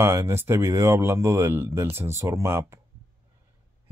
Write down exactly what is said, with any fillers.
En este video hablando del, del sensor M A P